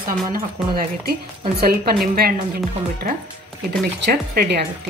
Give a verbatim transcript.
ಸಾಮಾನು ಹಾಕೊಳ್ಳೋದಾಗೈತಿ. ಒಂದು ಸ್ವಲ್ಪ ನಿಂಬೆ ಹಣ್ಣು ಹಿಂಡ್ಕೊಂಡ್ಬಿಟ್ರೆ ಇದು ಮಿಕ್ಸ್ಚರ್ ರೆಡಿ ಆಗುತ್ತೆ.